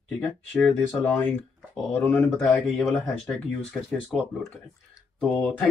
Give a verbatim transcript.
ठीक है, share this allowing, और उन्होंने बताया कि ये वाला हैशटैग यूज़ करके इसको अपलोड करें। तो थैंक